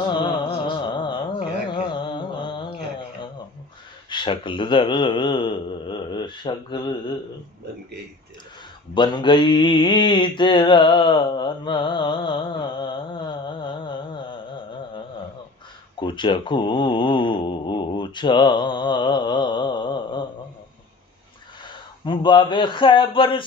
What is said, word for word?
शक्ल दर शक्ल बन गई तेरा बन गई तेरा नाम कुछ कुछा बाबे खैबर